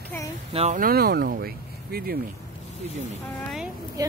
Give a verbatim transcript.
Okay. No, no, no, no, wait. Video me. Video me. Alright.